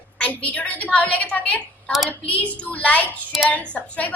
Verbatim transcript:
and ভিডিওটা যদি ভালো লেগে থাকে তাহলে please do like share and subscribe